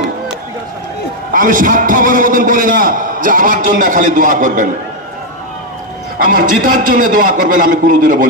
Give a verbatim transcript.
আমি স্বার্থপরের মতন বলি না যে আমার জন্য খালি দোয়া করবেন, আমার জিতার জন্য দোয়া করবেন, আমি কোনোদিনও বলি